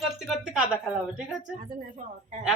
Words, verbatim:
করতে করতে কাদা খেলা হবে, ঠিক আছে?